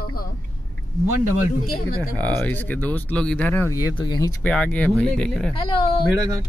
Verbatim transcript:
One double two. इसके दोस्त लोग इधर है और ये तो यहीं पे आ गए भाई, देख रहे हैं। हेलो